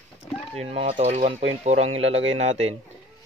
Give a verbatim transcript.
Yun mga tol, one point four ang ilalagay natin.